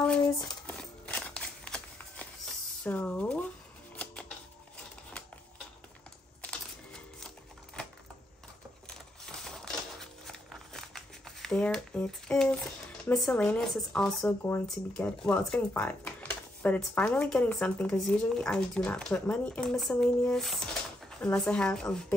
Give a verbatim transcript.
dollars. So there it is. Miscellaneous is also going to be getting, well, it's getting five, but it's finally getting something, because usually I do not put money in miscellaneous unless I have a big